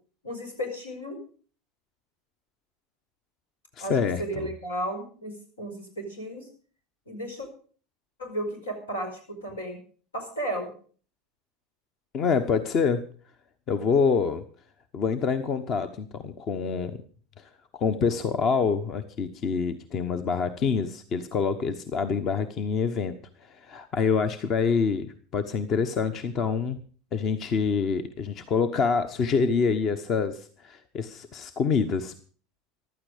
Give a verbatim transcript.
uns espetinhos. Acho que seria Certo. legal, uns uns espetinhos. E deixa eu ver o que que é prático também. Pastel. É, pode ser. Eu vou, eu vou entrar em contato então com, com o pessoal aqui que, que tem umas barraquinhas, eles colocam, eles abrem barraquinha em evento. Aí eu acho que vai, pode ser interessante, então, a gente, a gente colocar, sugerir aí essas, essas comidas.